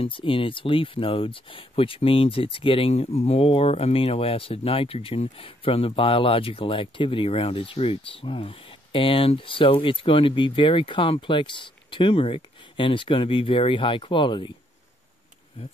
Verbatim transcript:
in its leaf nodes, which means it's getting more amino acid nitrogen from the biological activity around its roots. Wow. And so it's going to be very complex turmeric, and it's going to be very high quality.